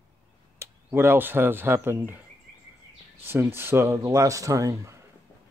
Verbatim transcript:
what else has happened since uh, the last time